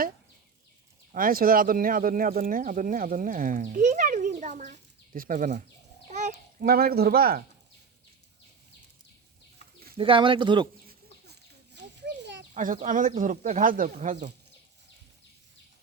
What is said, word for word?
আয় সোজা আদর নে আদর নে আদর নে আদর নে আদর নে ঠিক আছে কিন্তু আমা দিস পাবে না এই মা মানে একটু ধরবা দেখো আমার একটু ধরুক আচ্ছা তো আমাদের একটু ধরুক ঘাস দাও ঘাস দাও